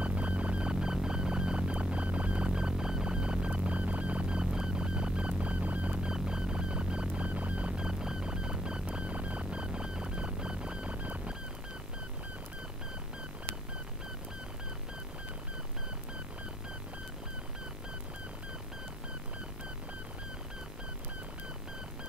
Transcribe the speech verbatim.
(no speech)